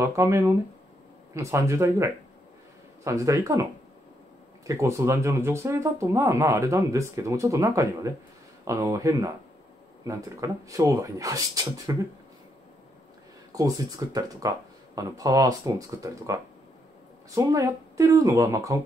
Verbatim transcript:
若めのね、さんじゅうだいぐらい、さんじゅうだい以下の結婚相談所の女性だとまあまああれなんですけども、ちょっと中にはね、あの変な、なんていうのかな、商売に走っちゃってるね。香水作ったりとか、あのパワーストーン作ったりとか、そんなやってるのはまあ